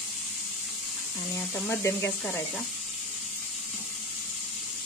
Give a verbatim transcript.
आणि आता मध्यम गॅस करायचा.